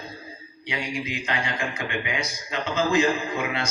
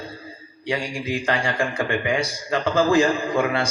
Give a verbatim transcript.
yang ingin ditanyakan ke B P S, nggak apa-apa Bu ya, koordinasi.